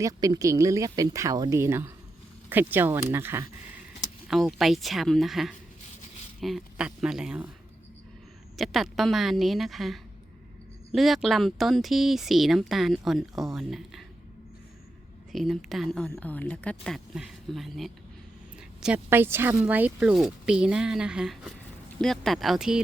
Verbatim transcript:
เรียกเป็นกิ่งหรือเรียกเป็นเถาดีเนาะขจรนะคะเอาไปชำนะคะตัดมาแล้วจะตัดประมาณนี้นะคะเลือกลำต้นที่สีน้ำตาลอ่อนๆนะสีน้ำตาลอ่อนๆแล้วก็ตัดมาประมาณนี้จะไปชำไว้ปลูกปีหน้านะคะเลือกตัดเอาที่